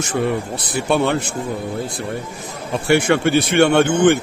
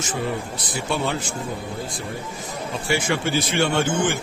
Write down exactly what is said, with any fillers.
Euh, bon, c'est pas mal, je trouve, euh, ouais, c'est vrai. Après, je suis un peu déçu d'Amadou et